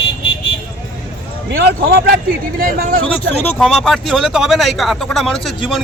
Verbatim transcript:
mayor ক্ষমা প্রার্থী TV nine Bangla শুধু শুধু ক্ষমা প্রার্থী হলে তো হবে না, এই এতটা মানুষের জীবন